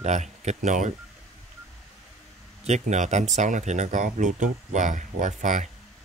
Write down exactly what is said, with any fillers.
Đây, kết nối. Chiếc N tám sáu này thì nó có Bluetooth và Wi-Fi.